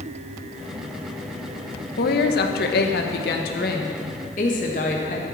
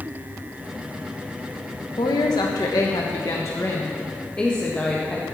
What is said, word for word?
Four years after Ahab began to reign, Asa died at